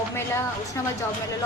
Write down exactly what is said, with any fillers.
job Mela Husnabad job మేళలో